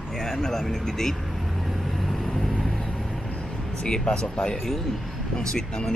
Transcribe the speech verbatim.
Ayan, marami nagdi-date. Sige, pasok tayo. Yun, ang sweet naman